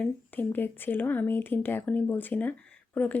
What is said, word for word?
Theme cake ছিল। আমি থিমটা এখনই বলছি না, পুরো